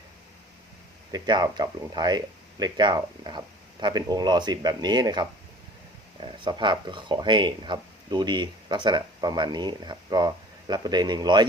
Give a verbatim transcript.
เลขเก้ากับลงท้ายเลขเก้านะครับถ้าเป็นองค์รอสิบแบบนี้นะครับสภาพก็ขอให้นะครับดูดีลักษณะประมาณนี้นะครับก็รับไปได้หนึ่งร้อย